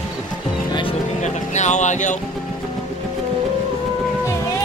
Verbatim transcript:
Shopping कर सकते हैं। आओ आगे आओ।